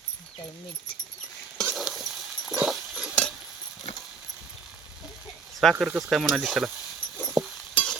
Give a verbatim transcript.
काही मीठ. साखर कसं काय म्हणाली? चला